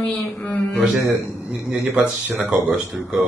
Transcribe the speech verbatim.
I, mm... Właśnie nie, nie, nie patrzy się na kogoś, tylko